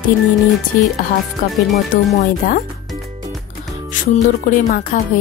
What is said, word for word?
নিয়ে নিয়েছি হাফ কাপের মতো ময়দা। সুন্দর করে মাখা হয়ে